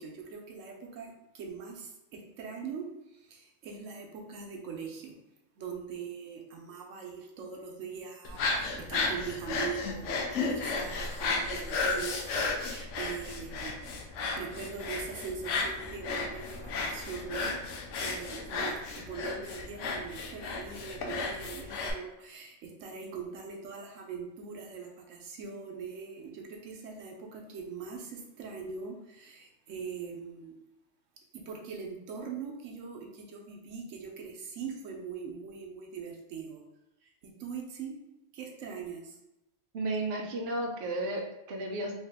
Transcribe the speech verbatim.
Yo creo que la época que más extraño es la época de colegio, donde amaba ir todos los días, estar con mis amigos, recuerdo de esa sensación de vacación, de ponerme al día con mi mejor amiga, estar ahí, contarle todas las aventuras de las vacaciones. Yo creo que esa es la época que más extraño. Eh, y porque el entorno que yo, que yo viví, que yo crecí, fue muy, muy, muy divertido. ¿Y tú, Itzi, qué extrañas? Me imagino que, debe, que debió